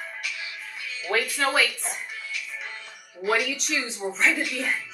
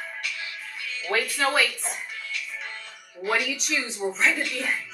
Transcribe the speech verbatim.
Weights, no weights. What do you choose? We're right at the end.